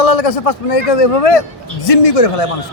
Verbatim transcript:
আল্লাহর কাছে পাঁচ মিনিট এভাবে জিম্মি করে ফেলায় মানুষ।